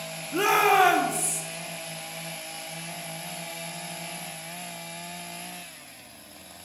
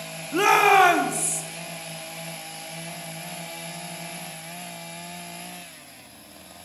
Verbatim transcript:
Lance!